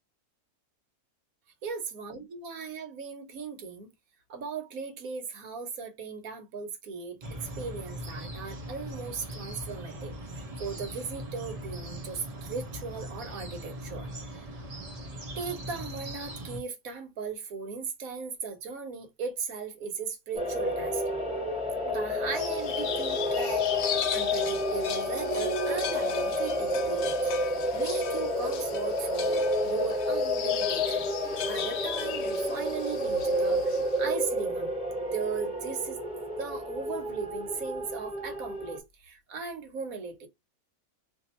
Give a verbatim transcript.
Yes, one thing I have been thinking about lately is how certain temples create experiences that are almost transformative for the visitor beyond just ritual or architecture. Take the Amarnath Cave Temple, for instance, the journey itself is a spiritual test. The high altitude trek, unpredictable weather, and unlimited experience make you comfort from your own limitation. By the time you finally reach the Islington, there this is the overwhelming sense of accomplished and humility.